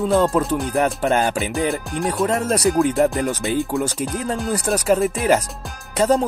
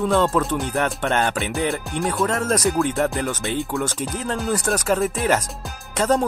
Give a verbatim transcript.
Una oportunidad para aprender y mejorar la seguridad de los vehículos que llenan nuestras carreteras. Cada